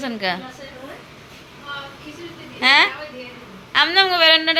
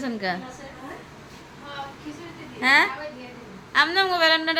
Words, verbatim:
হ্যাঁ আমনা বেড়ানোটা